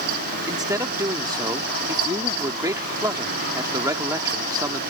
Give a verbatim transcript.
Instead of doing so, he flew into a great flutter at the recollection of some